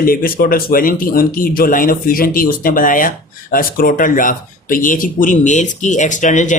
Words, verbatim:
Liquid scrotal swelling थी उनकी जो लाइन ऑफ फ्यूजन थी उसने बनाया स्क्रोटल ड्राफ्ट। तो ये थी पूरी मेल्स की एक्सटर्नल